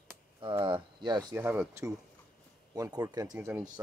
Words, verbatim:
Uh, yes, you have a two, one quart canteens on each side.